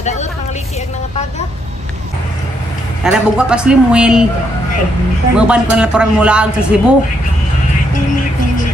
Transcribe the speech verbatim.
Daot pangliki ang nangatagak. Kada buka pas limuel. Beban ko na laporan mula sa Cebu.